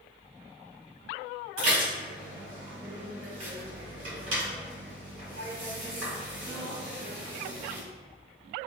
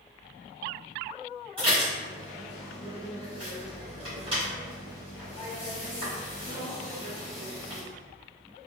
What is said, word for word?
(no speech)